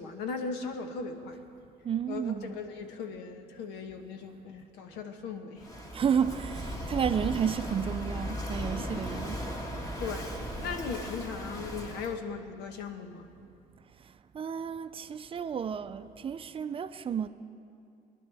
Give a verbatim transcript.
那他就是销售特别快，嗯，然后他整个人也特别特别有那种嗯搞笑的氛围。看来人还是很重要，玩游戏的人。对，那你平常你还有什么娱乐项目吗？嗯，其实我平时没有什么